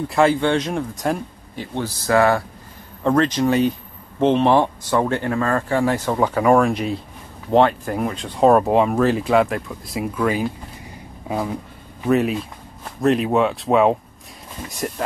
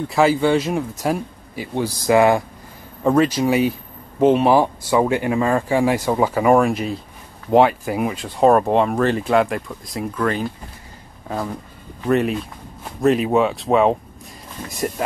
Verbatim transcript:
U K version of the tent. It was uh, originally Walmart sold it in America, and they sold like an orangey white thing, which was horrible. I'm really glad they put this in green. Um, really, really works well. Let me sit down.